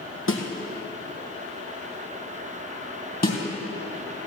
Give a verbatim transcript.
(no speech)